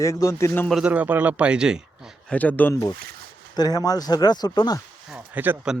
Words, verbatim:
एक दोन तीन नंबर जर व्यापाराला पाहिजे ह्याच्यात दोन बोट तर ह्या माल सगळाच सुटतो ना ह्याच्यात पण